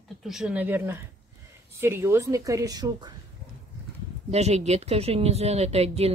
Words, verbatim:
Тут уже, наверное, серьезный корешок. Даже деткой уже нельзя, это отдельно.